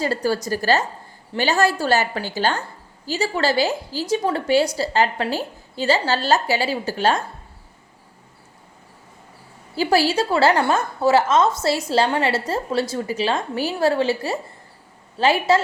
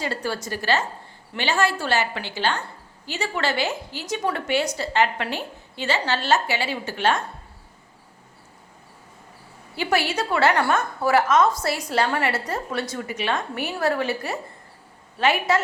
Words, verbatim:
எடுத்து வச்சிருக்கிற மிளகாய் தூள் ஆட் பண்ணிக்கலாம். இது கூடவே இஞ்சி பூண்டு பேஸ்ட் ஆட் பண்ணி இதை நல்லா கிளறி விட்டுக்கலாம். இப்போ இது கூட நம்ம ஒரு ஆஃப் சைஸ் லெமன் எடுத்து புளிஞ்சு விட்டுக்கலாம். மீன் வறுவலுக்கு லைட்டாக